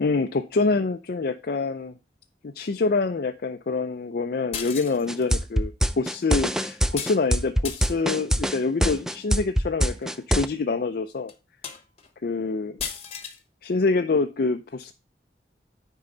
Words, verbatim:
음 독조는 좀 약간 좀 치졸한 약간 그런 거면 여기는 완전 그 보스 보스는 아닌데 보스 그러니까 여기도 신세계처럼 약간 그 조직이 나눠져서 그 신세계도 그 보스